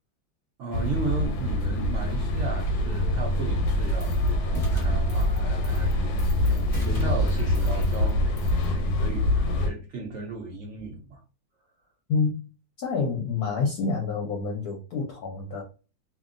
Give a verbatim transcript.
呃，因为你们马来西亚是它不仅是要这个看画，还要看语言，学校是主要教德语，就是更专注于英语嘛。嗯，在马来西亚呢，我们有不同的